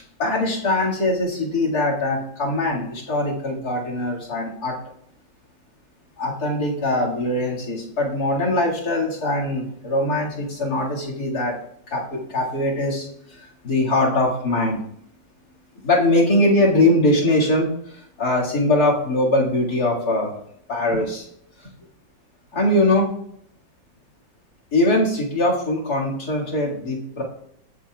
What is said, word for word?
Paris stands as a city that uh, commands historical gardeners and art, authentic uh, experiences, but modern lifestyles and romance. It's not a city that cap- captivates the heart of mind, but making it a dream destination, a symbol of global beauty of uh, Paris. And you know, even city of full concentrate the